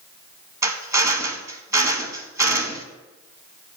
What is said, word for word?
(no speech)